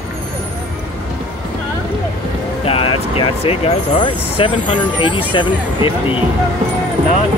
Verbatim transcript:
That's, that's it, guys. All right, seven hundred eighty-seven fifty. Not